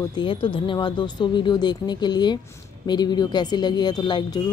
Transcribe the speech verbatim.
होती है। तो धन्यवाद दोस्तों वीडियो देखने के लिए। मेरी वीडियो कैसी लगी है तो लाइक ज़रूर